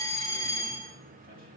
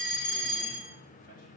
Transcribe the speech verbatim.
(no speech)